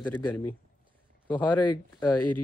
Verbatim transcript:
इधर गर्मी तो हर एक एरिया